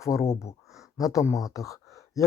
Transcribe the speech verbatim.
хворобу на томатах.